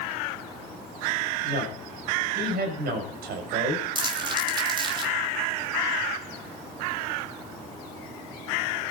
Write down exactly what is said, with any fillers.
No, he had not, Tycho.